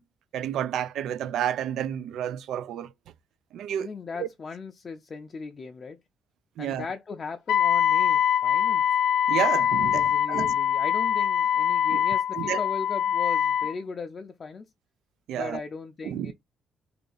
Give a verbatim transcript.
getting contacted with a bat and then runs for four. I mean, I you, think that's it's, one c- century game, right? And yeah, that to happen on a finals yeah, that, is that's, really. I don't think any game. Yes, the and then FIFA World Cup was very good as well, the finals, but yeah, I don't think it.